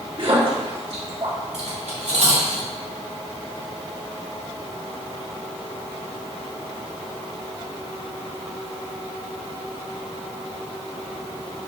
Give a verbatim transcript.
(no speech)